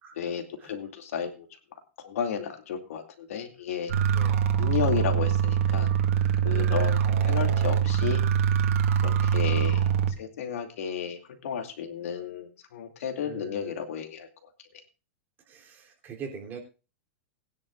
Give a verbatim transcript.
뇌에 노폐물도 쌓이고 좀 아 건강에는 안 좋을 것 같은데 이게 금령이라고 했으니까 그런 페널티 없이 그렇게 생생하게 활동할 수 있는 상태를 능력이라고 얘기할 것 같긴 해. 그게 능력